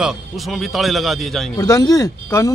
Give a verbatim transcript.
उस समय भी ताले लगा दिए जाएंगे। प्रधान जी कानून